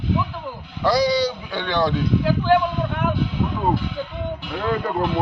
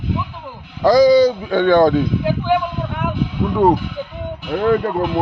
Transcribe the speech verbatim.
এই তুই এ বল মোর খাল কোনটু এই দেখো